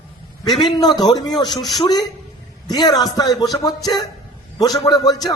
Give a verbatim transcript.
বিভিন্ন ধর্মীয় সুরসুরি দিয়ে রাস্তায় বসে পড়ছে, বসে পড়ে বলছে